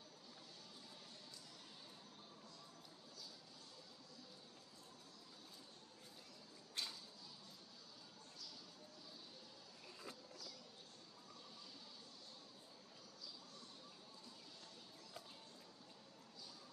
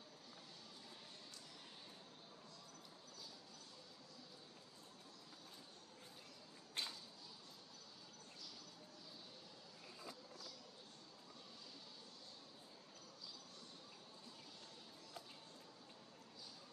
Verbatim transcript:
(no speech)